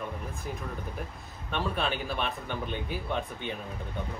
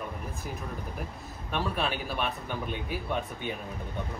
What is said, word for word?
Screenshot എടുത്തിട്ട് നമ്മൾ കാണിക്കുന്ന വാട്സപ്പ് നമ്പറിലേക്ക് വാട്സപ്പ് ചെയ്യാണ് വേണ്ടത്. അപ്പോൾ